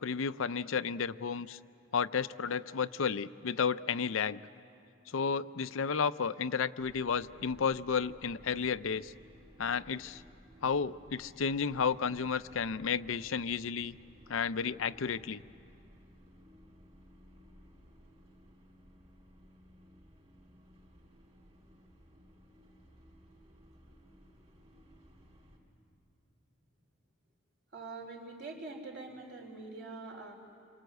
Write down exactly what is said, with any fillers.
preview furniture in their homes, or test products virtually without any lag. So, this level of uh, interactivity was impossible in earlier days, and it's how it's changing how consumers can make decision easily and very accurately. Uh, when we take entertainment and media, uh,